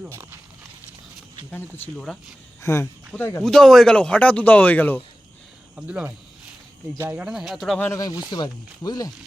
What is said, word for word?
এখানে তো ছিল ওরা। হ্যাঁ কোথায় গেল? উদাও হয়ে গেল, হঠাৎ উদাও হয়ে গেল। আব্দুল্লাহ ভাই এই জায়গাটা না এতটা ভয়ানক আমি বুঝতে পারিনি, বুঝলে?